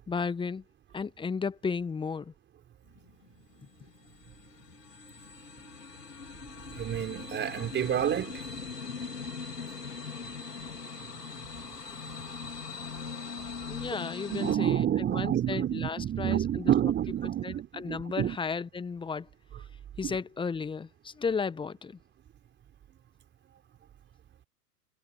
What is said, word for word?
bargain, and end up paying more. You mean the empty wallet? Yeah, you can say. I once said last price, and the shopkeeper said a number higher than what he said earlier. Still, I bought it.